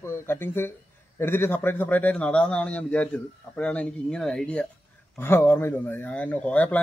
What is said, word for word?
Cuttings എടുത്തിട്ട് separate separate ആയിട്ട് നടാമെന്നാണ് ഞാൻ വിചാരിച്ചത്. അപ്പോഴാണ് എനിക്ക് ഇങ്ങനെ ഒരു ഐഡിയ ഓർമ്മയിൽ വന്നത്. ഞാൻ കോയ പ്ലാന്റ്